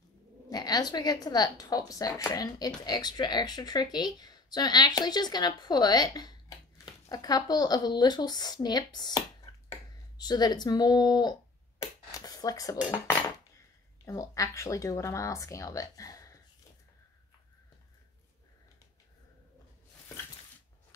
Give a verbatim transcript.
Now, as we get to that top section, it's extra, extra tricky. So I'm actually just going to put a couple of little snips so that it's more flexible and will actually do what I'm asking of it.